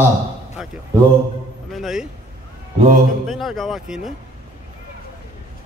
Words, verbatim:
Ah. Aqui, ó. Alô? Tá vendo aí? Alô? Tá ficando bem legal aqui, né?